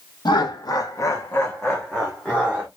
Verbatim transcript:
(no speech)